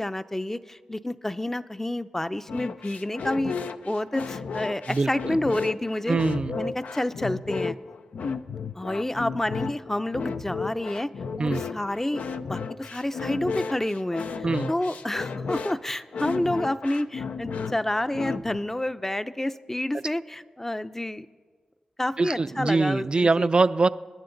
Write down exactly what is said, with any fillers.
जाना चाहिए, लेकिन कहीं न कहीं बारिश में भीगने का भी बहुत अ, बिल्कुल। एक्साइटमेंट हो रही थी मुझे। मैंने कहा चल चलते हैं। भाई आप मानेंगे हम लोग जा रहे हैं और हुँ, सारे बाकी तो सारे साइडों पे खड़े हुए हैं। हुँ। तो हम लोग अपनी अ, चला रहे हैं धन्नों में बैठ के स्पीड अच्छा, से अ, जी, काफ़ी बिल्कुल। अच्छा जी, लगा उस जी, दिन। आपने जी। बहुत बहुत